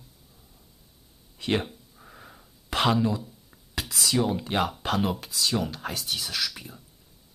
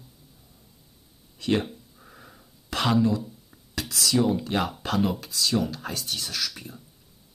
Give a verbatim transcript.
Hier. Panoption. Ja, Panoption heißt dieses Spiel.